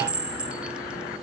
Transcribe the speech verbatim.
(no speech)